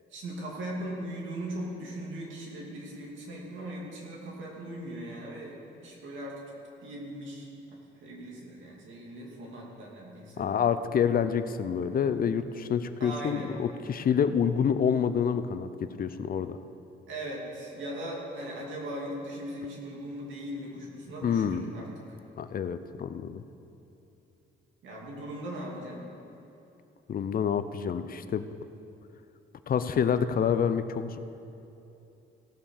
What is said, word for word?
Şimdi kafa yapının uyuduğunu çok düşündüğü kişiyle birisi yurt dışına gittim ama yurt dışında da kafa yapın uymuyor yani ve iş böyle artık tık tık diyebilmiş. Sevgilisidir yani sevgilinin sonu hatta neredeyse. Aa, artık evleneceksin böyle ve yurt dışına çıkıyorsun. Aynen. O kişiyle uygun olmadığına mı kanaat getiriyorsun orada? Evet ya da hani acaba yurt dışı bizim için uygun mu değil mi kuşkusuna Hmm. düştün artık. Ha, evet, anladım. Ya bu durumda ne yapacaksın? Durumda ne yapacağım? İşte bu tarz şeylerde karar vermek çok zor.